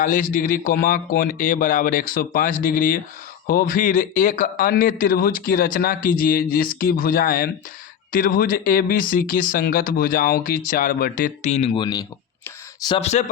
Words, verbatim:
चालीस degree coma कोण ए बराबर एक सौ पाँच डिग्री हो। फिर एक अन्य त्रिभुज की रचना कीजिए जिसकी भुजाएं त्रिभुज ए बी सी की संगत भुजाओं की चार बटे तीन गुनी हो। सबसे